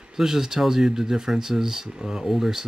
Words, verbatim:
So this just tells you the differences, uh, older